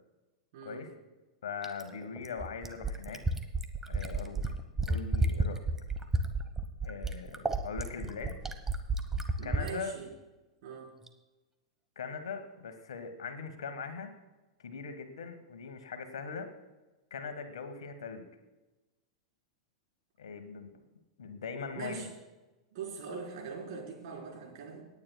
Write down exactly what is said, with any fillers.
كويس، فبيقول لي لو عايز اروح هناك اروح. قول لي ايه رايك؟ اقول لك البلاد كندا. كندا بس عندي مشكله معاها كبيره جدا، ودي مش حاجه سهله. كندا الجو فيها تلج دايما. ماشي، بص هقول لك حاجه، انا ممكن اديك معلومات عن كندا